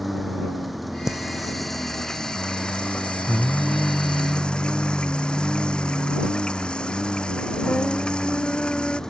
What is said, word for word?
(no speech)